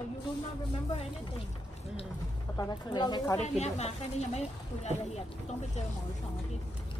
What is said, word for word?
You will not remember anything ตอนนั้นคืออะไรให้เขาได้กินมาแค่นี้ยังไม่คุยรายละเอียดต้องไปเจอหมอสองอาทิตย์